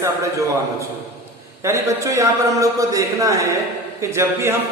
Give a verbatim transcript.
આપણે જોવાનું છે यानी बच्चों यहाँ पर हम लोग को देखना है कि जब भी हम